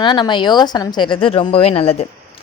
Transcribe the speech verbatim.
ஆனால் நம்ம யோகாசனம் செய்கிறது ரொம்பவே நல்லது.